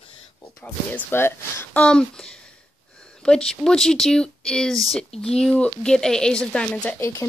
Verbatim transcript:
Well, probably is, but, um, but what you do is you get a Ace of Diamonds. It can